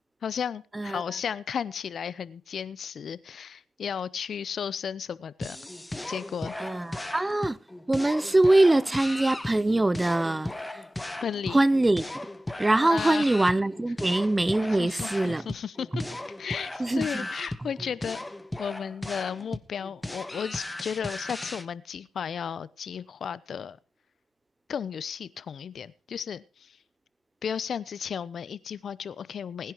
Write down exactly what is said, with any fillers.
好像好嗯，像看起来很坚持要去瘦身什么的，结果呃啊，我们是为了参加朋友的婚礼婚礼，然后婚啊，礼完了就没没一回事了。对，我觉得我们的目标，我我觉得下次我们计划要计划的更有系统一点，就是不要像之前我们一计划就 OK，我们一